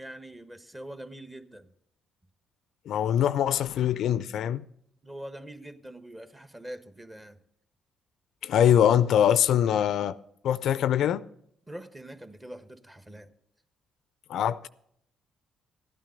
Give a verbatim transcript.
يعني بس هو جميل جدا. ما هو نروح مصيف في الويك اند، فاهم. هو جميل جدا وبيبقى فيه حفلات وكده يعني. ايوه انت اصلا آه، رحت هناك قبل كده؟ رحت هناك قبل كده وحضرت حفلات. قعدت